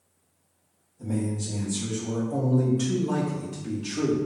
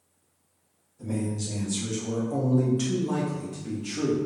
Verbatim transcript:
The man's answers were only too likely to be true.